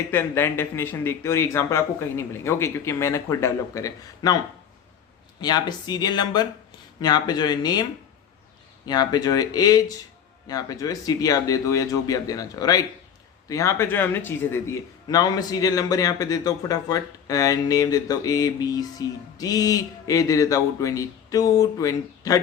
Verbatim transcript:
देखते हैं, then definition देखते हैं, और एग्जाम्पल आपको कहीं नहीं मिलेंगे, ओके, क्योंकि मैंने खुद डेवलप करे। नाउ यहाँ पे सीरियल नंबर, यहाँ पे जो है नेम, यहाँ पे जो है एज, यहाँ पे जो है सिटी आप दे दो या जो भी आप देना चाहो, राइट। तो यहाँ पे जो है हमने चीज़ें दे दी है। नाउ मैं सीरियल नंबर यहाँ पे देता हूँ फटाफट, एंड नेम देता हूँ ए बी सी डी, ए दे देता हूँ ट्वेंटी टू, ट्वेंटी थर्टी